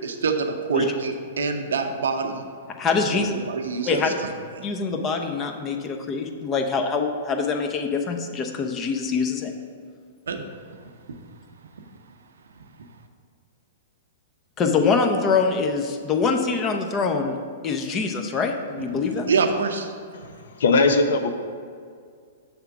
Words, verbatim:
It's still going to originate in that body. How does Jesus? Wait, how does using the body not make it a creation? Like, how how how does that make any difference? Just because Jesus uses it? Because the one on the throne is the one seated on the throne is Jesus, right? You believe that? Yeah, of course. Can I say that?